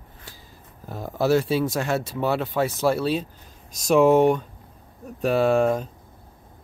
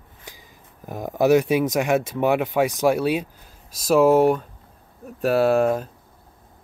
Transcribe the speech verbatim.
Uh, other things I had to modify slightly. So the